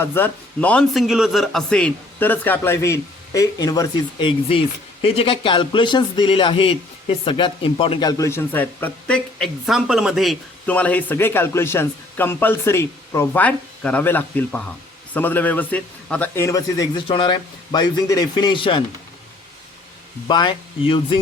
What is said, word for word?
जर non singular जर असेल तरच काय अप्लाय होईल, ए इनव्हर्स इज एक्झिस्ट. हे जे काय कॅल्क्युलेशन्स दिलेले आहेत हे सगळ्यात इम्पॉर्टंट कॅल्क्युलेशन्स आहेत. प्रत्येक एक्झाम्पलमध्ये तुम्हाला हे सगळे कॅल्क्युलेशन्स कंपल्सरी प्रोव्हाइड करावे लागतील. पहा, समजलं व्यवस्थित. आता ए इनव्हर्स इज एक्झिस्ट होणार आहे by using the definition by using